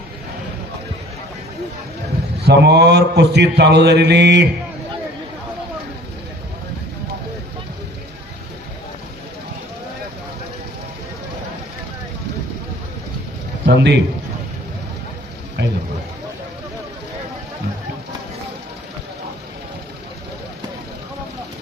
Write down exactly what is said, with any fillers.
समोर कुस्ती चालू झालेली संदीप काय करतो